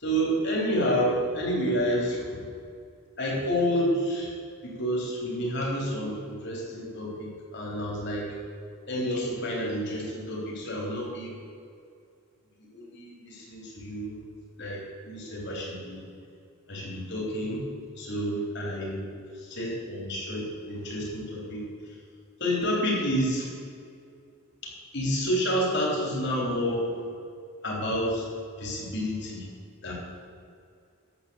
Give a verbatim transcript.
So anyhow, anyway, I I called because we've been having some interesting topic, and I was like, let me also find an interesting topic so I will not be be only listening to you like myself. I should be I should be talking. So I set an instru- interesting topic. So the topic is is social status now more about visibility than